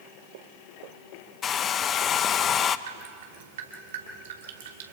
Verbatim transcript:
(no speech)